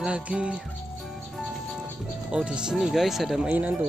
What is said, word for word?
lagi. Oh, di sini guys ada mainan tuh.